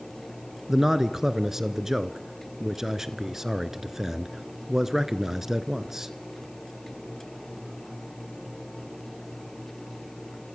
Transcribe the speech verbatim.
The naughty cleverness of the joke, which I should be sorry to defend, was recognized at once.